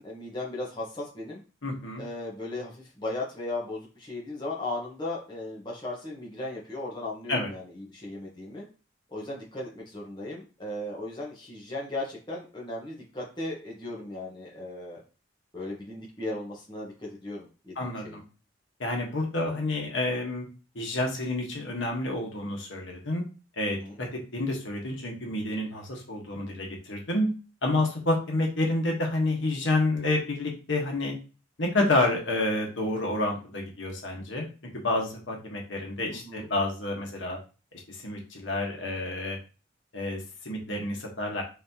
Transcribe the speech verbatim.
Eee, midem biraz hassas benim. Hı hı. Eee, böyle hafif bayat veya bozuk bir şey yediğim zaman anında, eee, baş ağrısı ve migren yapıyor. Oradan anlıyorum Evet. yani iyi bir şey yemediğimi. O yüzden dikkat etmek zorundayım. Eee, o yüzden hijyen gerçekten önemli. Dikkat de ediyorum yani. Eee, böyle bilindik bir yer olmasına dikkat ediyorum yediğim şeyin. Anladım. Yani, burada, hani, emm, hijyen senin için önemli olduğunu söyledin. Hı Eee, hı. dikkat ettiğini de söyledin çünkü midenin hassas olduğunu dile getirdin. Ama sokak yemeklerinde de, hani, hijyenle birlikte, hani, ne kadar, eee, doğru orantıda gidiyor sence? Çünkü bazı sokak yemeklerinde, Hı işte, hı. bazı mesela, işte, simitçiler, eee, eee, simitlerini satarlar.